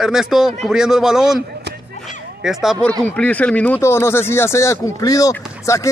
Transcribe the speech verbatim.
Ernesto cubriendo el balón. Está por cumplirse el minuto, no sé si ya se haya cumplido. Saque